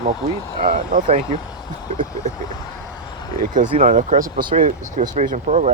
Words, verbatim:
Smoke weed? Uh, no, thank you. Because, you know, in the Crescent Persuasion Program,